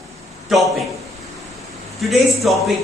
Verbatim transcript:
topic. Today's topic